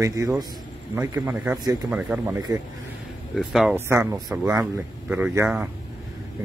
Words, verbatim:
veintidós, no hay que manejar, si hay que manejar, maneje estado sano, saludable, pero ya